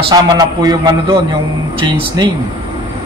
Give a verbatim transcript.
Kasama na po yung ano doon, yung change name.